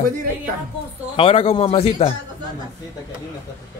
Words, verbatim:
Fue directa. Ahora con mamacita. Mamacita, que linda está tu